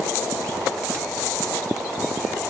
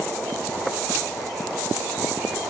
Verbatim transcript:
(no speech)